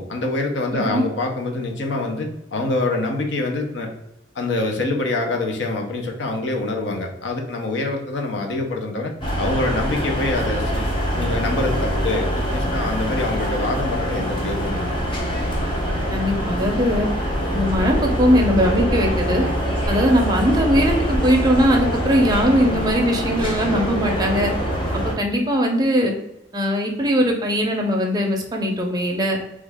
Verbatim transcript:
அந்த உயரத்த வந்து ம்ஹ்ம். அவங்க பார்க்கும்போது நிச்சயமா வந்து அவங்களோட நம்பிக்கை வந்து அ அந்த செல்லுபடி ஆகாத விஷயம் அப்படின்னு சொல்லிட்டு அவங்களே உணருவாங்க. அதுக்கு நம்ம உயரத்த தான் நம்ம அதிகப்படுத்தணும் தவிர, அவங்களோட நம்பிக்கைய போய் அத நீங்க நம்புறது தப்பு. அந்த மாரி அவங்கள்ட்ட வாதம் பண்றது எந்த தீர்வும் இல்ல. கண்டிப்பா. அதாவது இந்த மனப்பக்குவம் என்ன பிரமிக்க வைக்குது. அதாவது நம்ம அந்த உயரத்துக்கு போயிட்டோம்னா, அதுக்கப்புறம் யாரும் இந்த மாரி விஷயங்கள்லாம் நம்ப மாட்டாங்க. அப்ப கண்டிப்பா வந்து அ இப்படி ஒரு பையன நம்ம வந்து மிஸ் பண்ணிட்டோமே! இல்ல